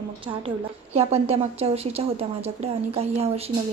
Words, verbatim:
मग चहा ठेवला. ह्या पण त्या मागच्या वर्षीच्या होत्या माझ्याकडे आणि काही ह्या वर्षी नवीन